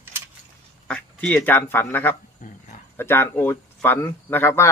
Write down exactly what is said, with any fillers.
ที่อาจารย์ฝันนะครับอาจารย์โอฝันนะครับว่า